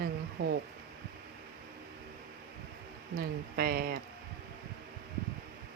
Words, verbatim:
หนึ่งหกหนึ่งแปด